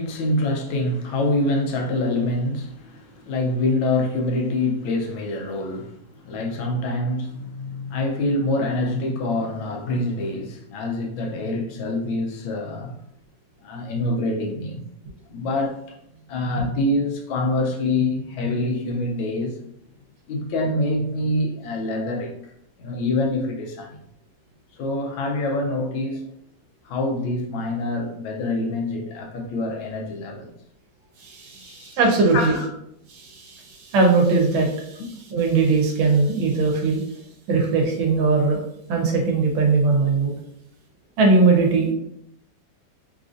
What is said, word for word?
It's interesting how even subtle elements like wind or humidity plays a major role. Like sometimes I feel more energetic on uh, breezy days, as if that air itself is uh, uh, invigorating me. But uh, these conversely heavily humid days, it can make me uh, lethargic, you know, even if it is sunny. So, have you ever noticed how these minor weather elements it affect your energy levels? Absolutely. I've noticed that windy days can either feel refreshing or unsettling depending on my mood. And humidity